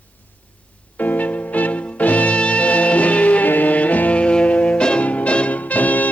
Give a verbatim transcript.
(no speech)